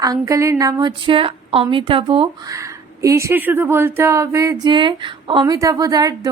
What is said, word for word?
আঙ্কেলের নাম হচ্ছে অমিতাভ। এসে শুধু বলতে হবে যে অমিতাভ দার